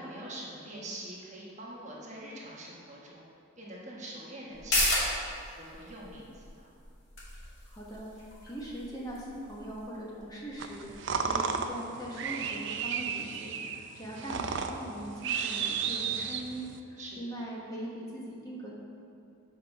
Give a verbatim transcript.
有没有什么练习可以帮我在日常生活中变得更熟练地记住我们用名字呢？好的，平时见到新朋友或者同事时，可以主动再说一遍对方的名字，这样大脑更容易记住你的字和声音。是的。另外，可以给自己定个